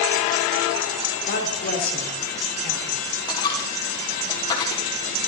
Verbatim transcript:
God bless you.